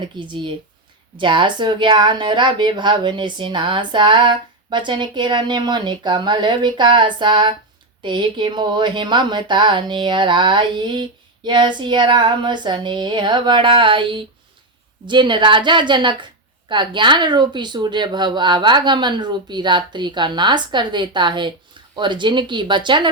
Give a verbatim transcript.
कीजिए। जासु ज्ञान रवि भव निशिनासा, बचन किरण मुनि कमल विकासा। तेहि की मोहि ममता नियराई, यह सिया राम स्नेह बढ़ाई। जिन राजा जनक का ज्ञान रूपी सूर्य भव आवागमन रूपी रात्रि का नाश कर देता है, और जिनकी वचन